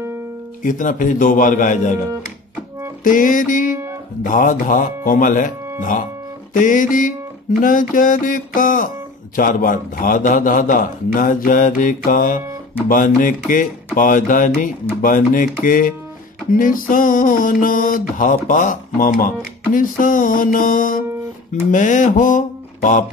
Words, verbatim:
इतना फिर दो बार गाया जाएगा। तेरी धा धा कोमल है धा, तेरी नजर का चार बार धा धा धा धा, नजर का बन के पाधानी बन के निशाना धापा मामा निशाना मैं हो पापा।